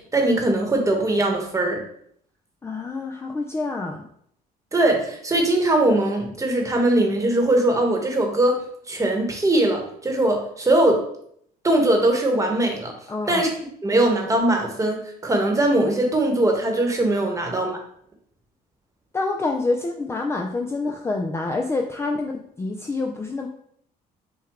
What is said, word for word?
但你可能会得不一样的分儿。啊，还会这样？对，所以经常我们就是他们里面就是会说，哦，我这首歌全 P 了，就是我所有动作都是完美了，但是哦，没有拿到满分，可能在某一些动作它就是没有拿到满。但我感觉这个拿满分真的很难，而且他那个仪器又不是那么